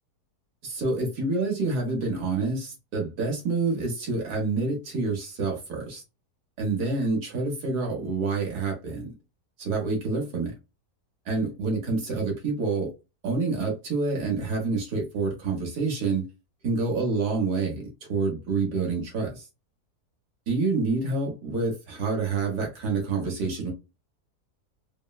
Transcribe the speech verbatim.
So, if you realize you haven't been honest, the best move is to admit it to yourself first and then try to figure out why it happened so that way you can learn from it. And when it comes to other people, owning up to it and having a straightforward conversation can go a long way toward rebuilding trust. Do you need help with how to have that kind of conversation?